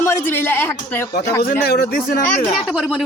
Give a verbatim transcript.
মরে যাবে একটা কথা বুঝেন না ওটা দিছেন আপনি একটা পরে